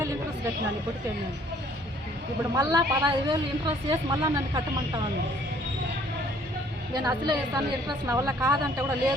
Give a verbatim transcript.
Interest కట్టినాను ఇప్పటికే నేను ఇప్పుడు మళ్ళీ పదహైదు వేలు ఇంట్రెస్ట్ చేసి మళ్ళీ నన్ను కట్టమంటా ఉన్నాను. నేను అసలే ఇస్తాను ఇంట్రెస్ట్ నా వల్ల కాదంటే కూడా లేదు